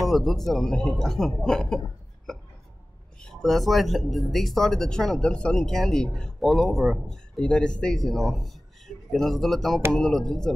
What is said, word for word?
adults are America. So that's why they started the trend of them selling candy all over the United States, you know. Que nosotros le estamos comiendo los dulces.